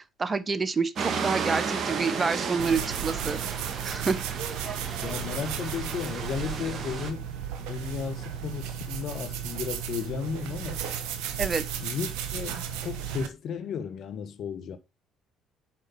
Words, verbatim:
Daha gelişmiş, çok daha gerçekçi bir versiyonların çıkması. Ya merakla bekliyorum. Özellikle oyun dünyası konusunda aslında biraz heyecanlıyım ama Evet. hiç de çok kestiremiyorum ya nasıl olacak.